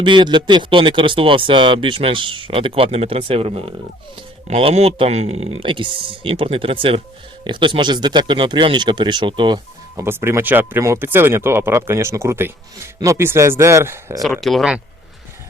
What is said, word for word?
Для тих, хто не користувався більш-менш адекватними трансцейверами, Маламут, там якийсь імпортний трансцейвер. Як хтось може з детекторного прийомничка перейшов, то або з приймача прямого підсилення, то апарат, звісно, крутий. Но після ес де ар сорок кілограм